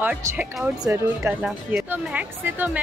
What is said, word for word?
और चेकआउट ज़रूर करना। ये तो मैक्स से तो मैं